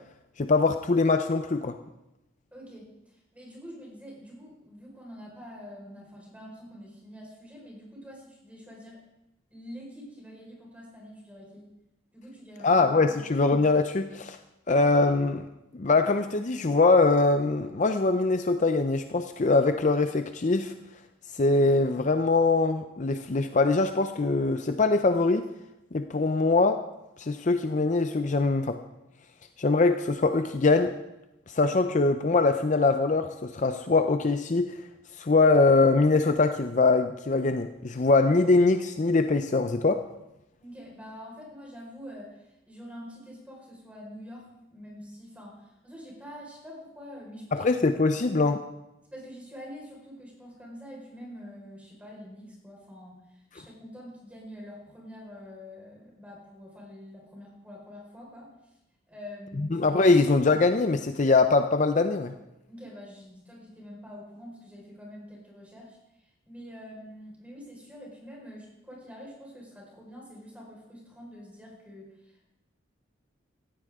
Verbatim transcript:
Je vais pas voir tous les matchs non plus, quoi. Ok. Mais du coup, je me disais, du coup, vu qu'on n'en a pas, euh, on a- enfin, j'ai pas l'impression qu'on ait fini à ce sujet, mais du coup, toi, si tu devais choisir l'équipe qui va gagner pour toi cette année, tu dirais qui? Du coup, tu dirais qui? Ah ouais, si tu veux revenir là-dessus. Euh, Bah, comme je t'ai dit, je vois, euh, moi je vois Minnesota gagner. Je pense qu'avec leur effectif, c'est vraiment les, les, bah, déjà, je pense que c'est pas les favoris, mais pour moi, c'est ceux qui vont gagner et ceux que j'aime. Enfin, j'aimerais que ce soit eux qui gagnent, sachant que pour moi, la finale avant l'heure, ce sera soit O K C, soit euh, Minnesota qui va, qui va gagner. Je vois ni des Knicks ni des Pacers. Et toi? Ok, bah en fait moi j'avoue euh, j'aurais un petit espoir que ce soit New York, même si, enfin, en soi j'ai pas, je sais pas pourquoi, euh, mais je pense Après, que c'est possible, hein. c'est parce que j'y suis allée surtout que je pense comme ça, et puis même, euh, je sais pas, les Knicks quoi, enfin, je serais contente qu'ils gagnent leur première, euh, bah pour, enfin les- la première, pour la première fois quoi. Euh, Après, ils ont déjà gagné, mais c'était il y a pas, pas mal d'années, ouais. Ok, bah je- dis-toi que j'étais même pas au courant parce que j'avais fait quand même quelques recherches. Mais, euh, mais oui, c'est sûr. Et puis même, euh, je- quoi qu'il arrive, je pense que ce sera trop bien. C'est juste un peu frustrant de se dire que